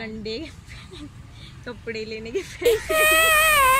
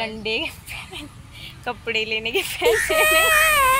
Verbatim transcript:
अंडे कपड़े लेने के पैसे